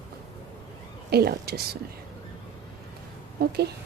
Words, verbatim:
ఇలా వచ్చేస్తుంది. ఓకే.